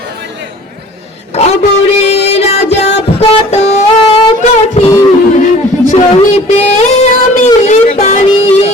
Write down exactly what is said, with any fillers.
কবরে রাজব কত কঠিন সহিতে আমি পারি